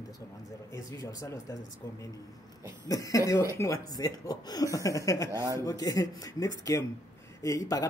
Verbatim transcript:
This one one zero. As usual, Salos doesn't score many. They win one zero. Okay, next game. Ipaga